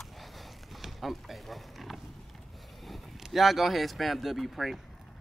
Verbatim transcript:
Um, hey, bro. Y'all go ahead and spam W prank.